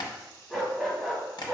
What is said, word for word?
(no speech)